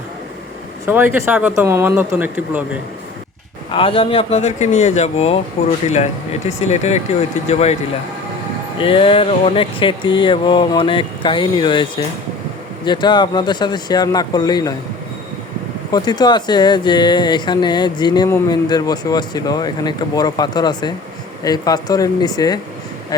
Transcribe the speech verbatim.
সবাইকে স্বাগতম আমার নতুন একটি ব্লগে। আজ আমি আপনাদেরকে নিয়ে যাব পুরো টিলায়। এটি সিলেটের একটি ঐতিহ্যবাহী টিলা। এর অনেক খ্যাতি এবং অনেক কাহিনী রয়েছে, যেটা আপনাদের সাথে শেয়ার না করলেই নয়। কথিত আছে যে এখানে জিনে মুমিনদের বসবাস ছিল। এখানে একটা বড় পাথর আছে, এই পাথরের নিচে